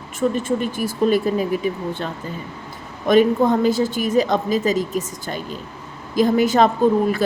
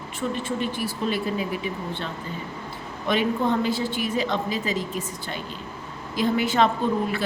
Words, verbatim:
छोटी छोटी चीज़ को लेकर नेगेटिव हो जाते हैं और इनको हमेशा चीज़ें अपने तरीके से चाहिए। ये हमेशा आपको रूल